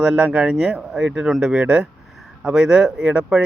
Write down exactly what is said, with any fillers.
അതെല്ലാം കഴിഞ്ഞ് ഇട്ടിട്ടുണ്ട് വീട്. അപ്പോൾ ഇത് ഇടപ്പഴി